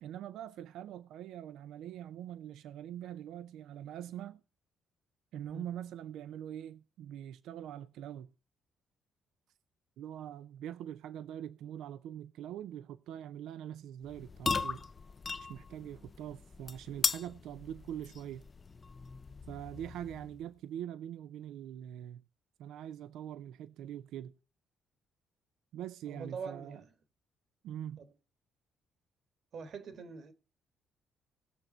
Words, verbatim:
إنما بقى في الحياة الواقعية والعملية عموما اللي شغالين بيها دلوقتي على ما أسمع إن هم مثلا بيعملوا إيه، بيشتغلوا على الكلاود، اللي هو بياخد الحاجة دايركت مود على طول من الكلاود ويحطها، يعمل لها اناليسيس دايركت على طول، مش محتاج يحطها في، عشان الحاجة بتابديت كل شوية. فدي حاجة يعني جاب كبيرة بيني وبين ال فأنا عايز أطور من الحتة دي وكده بس هو يعني ف طبعا يعني مم. هو حتة إن